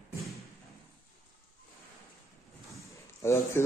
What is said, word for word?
Ad